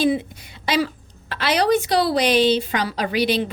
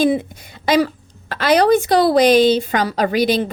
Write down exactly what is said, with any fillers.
I'm I always go away from a reading